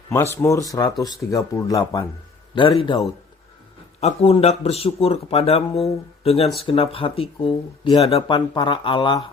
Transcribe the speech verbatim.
Mazmur seratus tiga puluh delapan dari Daud. Aku hendak bersyukur kepadamu dengan segenap hatiku di hadapan para Allah